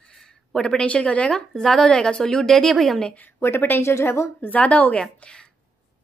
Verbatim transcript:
Water potential क्या हो जाएगा, ज़्यादा हो जाएगा। सोल्यूट दे दिए भाई हमने, वाटर पोटेंशियल जो है वो ज़्यादा हो गया।